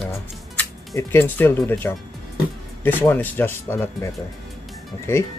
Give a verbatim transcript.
uh, it can still do the job. This one is just a lot better. Okay.